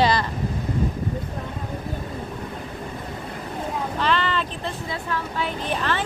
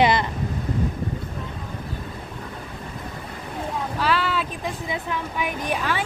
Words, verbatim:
Ya. Wah, kita sudah sampai di